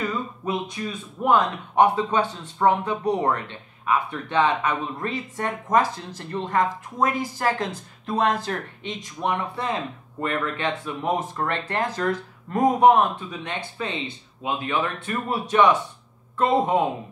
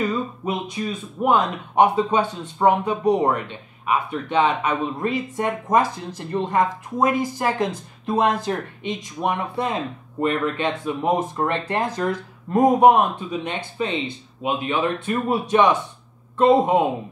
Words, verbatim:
You will choose one of the questions from the board. After that, I will read said questions and you'll have twenty seconds to answer each one of them. Whoever gets the most correct answers, move on to the next phase, while the other two will just go home.